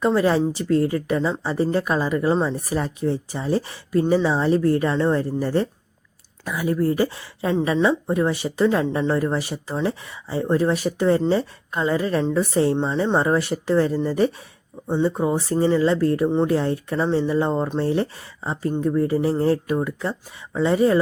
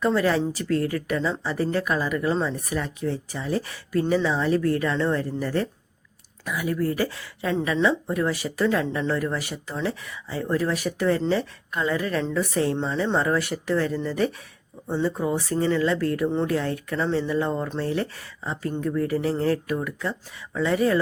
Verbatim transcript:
മൊത്തം ഒരു അഞ്ച് ബീഡ് ഇടണം. അതിൻ്റെ കളറുകൾ മനസ്സിലാക്കി വെച്ചാൽ പിന്നെ നാല് ബീഡാണ് വരുന്നത്. നാല് ബീഡ് രണ്ടെണ്ണം ഒരു വശത്തും രണ്ടെണ്ണം ഒരു വശത്തുമാണ്. ഒരു വശത്ത് വരുന്ന കളറ് രണ്ടും സെയിമാണ്. മറുവശത്ത് വരുന്നത് ഒന്ന് ക്രോസിങ്ങിനുള്ള ബീഡും കൂടി ആയിരിക്കണം എന്നുള്ള ഓർമ്മയിൽ ആ പിങ്ക് ബീഡിനെ ഇങ്ങനെ ഇട്ട് കൊടുക്കുക. വളരെ